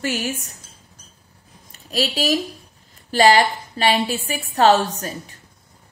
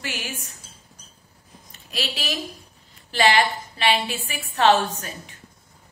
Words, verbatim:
rupees eighteen lakh ninety-six thousand.